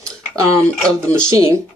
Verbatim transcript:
um, of the machine.